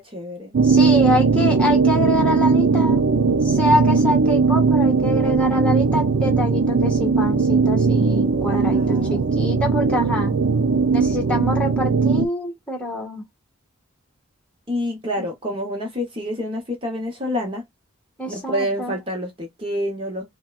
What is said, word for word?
Chévere. Sí, hay que, hay que agregar a la lista, sea que sea K-pop, pero hay que agregar a la lista detallitos que sí, pancitos así, cuadraditos Ajá. chiquitos, porque ajá, necesitamos repartir, pero Y claro, como es una fiesta, sigue siendo una fiesta venezolana, no pueden exacto. faltar los pequeños, los